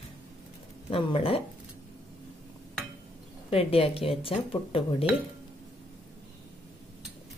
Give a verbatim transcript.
നമ്മൾ റെഡിയാക്കി വെച്ച പുട്ടുപൊടി